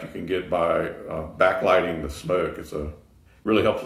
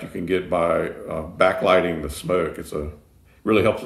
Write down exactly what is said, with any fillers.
you can get by uh, backlighting the smoke. It's a really helps